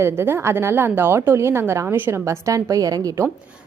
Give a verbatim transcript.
இருந்தது. அதனால் அந்த ஆட்டோலேயே நாங்கள் ராமேஸ்வரம் பஸ் ஸ்டாண்ட் போய் இறங்கிட்டோம்.